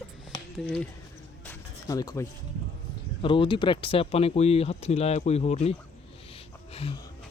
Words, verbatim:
ਤੇ ਆ ਦੇਖੋ ਬਾਈ, ਰੋਜ਼ ਦੀ ਪ੍ਰੈਕਟਿਸ ਹੈ, ਆਪਾਂ ਨੇ ਕੋਈ ਹੱਥ ਨਹੀਂ ਲਾਇਆ, ਕੋਈ ਹੋਰ ਨਹੀਂ।